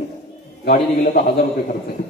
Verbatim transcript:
गाडी निघालं तर हजार रुपये खर्च आहे.